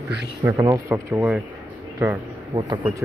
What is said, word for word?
Подпишитесь на канал, ставьте лайк. Так, вот такой